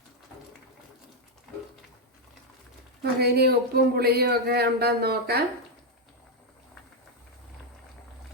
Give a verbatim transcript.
നമുക്ക് ഇനി ഉപ്പും പുളിയും ഒക്കെ ഉണ്ടെന്ന് നോക്കാം.